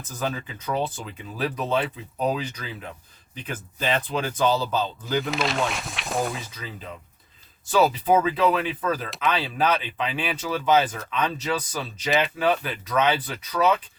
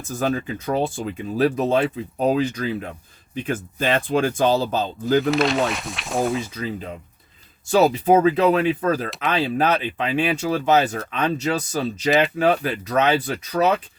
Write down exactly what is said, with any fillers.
is under control so we can live the life we've always dreamed of, because that's what it's all about, living the life we've always dreamed of. So before we go any further, I am not a financial advisor. I'm just some jacknut that drives a truck